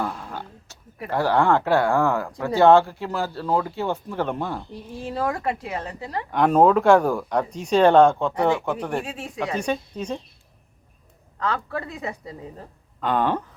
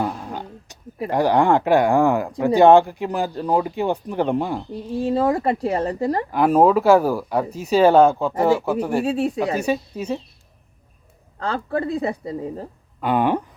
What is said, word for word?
అక్కడ ప్రతి ఆకుకి నోడుకి వస్తుంది కదమ్మా. ఈ నోడు కట్ చేయాలి అంతేనా? ఆ నోడు కాదు, అది తీసేయాలా, కొత్త కొత్తది తీసే తీసే ఆకు కూడా తీసేస్తాను నేను.